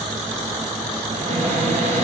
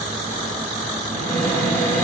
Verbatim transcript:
(no speech)